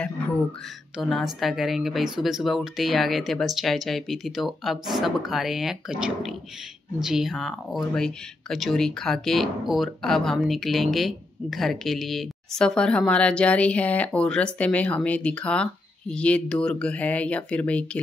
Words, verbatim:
भूख तो नाश्ता करेंगे भाई। सुबह सुबह उठते ही आ गए थे, बस चाय चाय पी थी, तो अब सब खा रहे हैं कचौरी। जी हाँ, और भाई कचौरी खा के और अब हम निकलेंगे घर के लिए। सफ़र हमारा जारी है और रास्ते में हमें दिखा ये दुर्ग है या फिर भाई किला।